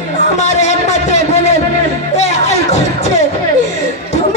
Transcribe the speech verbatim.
আমার একমাত্র বোনের এই করছে